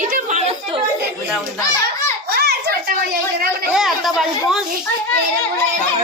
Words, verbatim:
এটা মারাত্মক বুঝা বুঝা এ একটা বাড়ি পৌঁছ